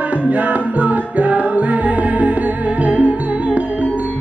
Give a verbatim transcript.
nyambut gawe